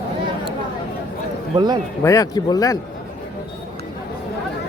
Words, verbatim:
বললেন ভাইয়া, কি বললেন?